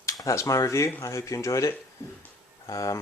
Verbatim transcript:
that's my review. I hope you enjoyed it. Um,